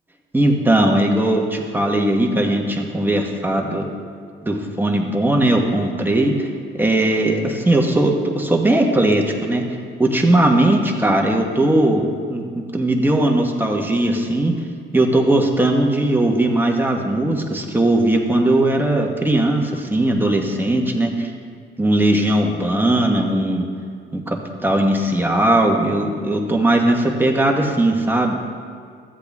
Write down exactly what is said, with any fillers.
Então, é igual eu te falei aí que a gente tinha conversado do fone bom, né? Eu comprei. É, assim, eu sou, eu sou bem eclético, né? Ultimamente, cara, eu tô. Me deu uma nostalgia, assim, e eu tô gostando de ouvir mais as músicas que eu ouvia quando eu era criança, assim, adolescente, né? Um Legião Urbana, um, um Capital Inicial. Eu, eu tô mais nessa pegada, assim, sabe?